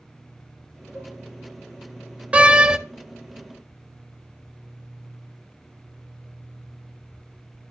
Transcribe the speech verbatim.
(no speech)